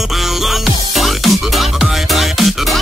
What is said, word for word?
(no speech)